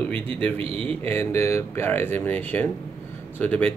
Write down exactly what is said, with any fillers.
We did the V E and the P R examination. So the battery